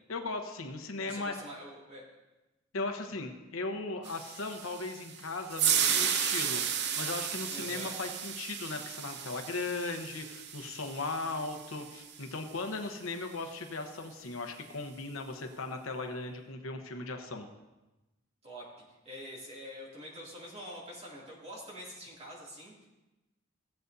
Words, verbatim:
Eu gosto sim, no Você cinema. gosta mais. Eu, é, Eu acho assim, eu, ação, talvez em casa não é meu estilo, mas eu acho que no cinema faz sentido, né? Porque você tá na tela grande, no som alto. Então, quando é no cinema, eu gosto de ver ação sim. Eu acho que combina você estar na tela grande com ver um filme de ação. top. É, esse- é, eu também tô- sou o mesmo pensamento. Eu gosto também de assistir em casa, assim.